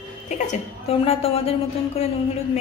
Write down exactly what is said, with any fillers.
ঠিক আছে, তোমরা তোমাদের মতন করে নুন হলুদ